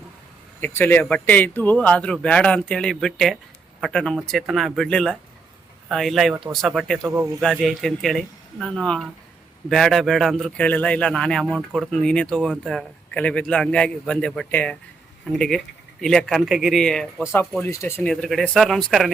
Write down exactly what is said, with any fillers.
Actually ಬಟ್ಟೆ ಇದ್ದವು, ಆದರೂ ಬೇಡ ಅಂತೇಳಿ ಬಿಟ್ಟೆ. ಬಟ್ ನಮ್ಮ ಚೇತನ ಬಿಡಲಿಲ್ಲ. ಇಲ್ಲ ಇವತ್ತು ಹೊಸ ಬಟ್ಟೆ ತಗೋ, ಉಗಾದಿ ಐತೆ ಅಂತೇಳಿ. ನಾನು ಬೇಡ ಬೇಡ ಅಂದರೂ ಕೇಳಿಲ್ಲ. ಇಲ್ಲ ನಾನೇ ಅಮೌಂಟ್ ಕೊಡ್ತೀನಿ, ನೀನೇ ತಗೋ ಅಂತ ಕಲೆ ಬಿದ್ದಲು. ಹಂಗಾಗಿ ಬಂದೆ ಬಟ್ಟೆ ಅಂಗಡಿಗೆ. ಇಲ್ಲೇ ಕನಕಗಿರಿ ಹೊಸ ಪೊಲೀಸ್ ಸ್ಟೇಷನ್ ಎದುರುಗಡೆ. ಸರ್ ನಮಸ್ಕಾರ.